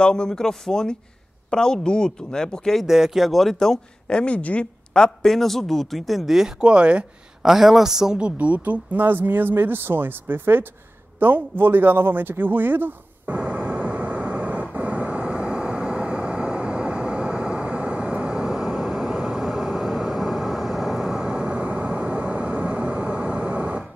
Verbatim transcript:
o meu microfone para o duto, né? Porque a ideia aqui agora, então, é medir apenas o duto, entender qual é a relação do duto nas minhas medições, perfeito? Então, vou ligar novamente aqui o ruído.